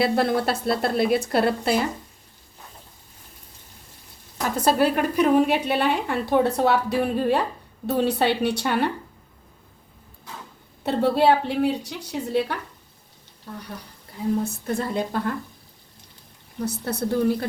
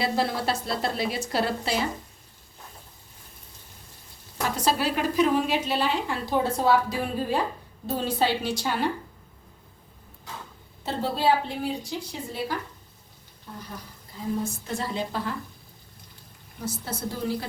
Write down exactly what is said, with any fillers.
त्यात बनवत असलं तर लगेच करपतं या. आता सगळीकडे फिरवून घेतलेलं आहे आणि थोडंसं वाफ देऊन घेऊया दोन्ही साईडनी छान. तर बघूया आपली मिरची शिजले का. हा हा काय मस्त झाल्या पहा. मस्त असं दोन्हीकडे